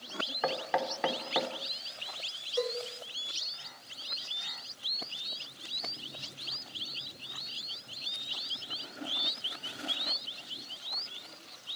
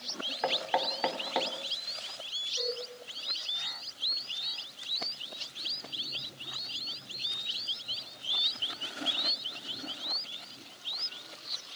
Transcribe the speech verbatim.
(no speech)